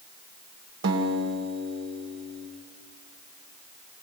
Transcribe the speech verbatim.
(no speech)